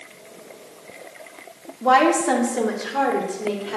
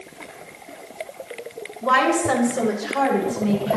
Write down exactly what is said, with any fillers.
Why are some so much harder to make